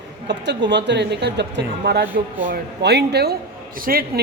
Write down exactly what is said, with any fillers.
कब तक घुमाते रहने का, जब तक हमारा जो पॉइंट है वो सेट नहीं